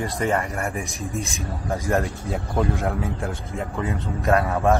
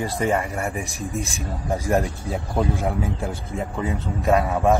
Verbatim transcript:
Yo estoy agradecidísimo. La ciudad de Quillacollo, realmente los quillacollienses, un gran abrazo.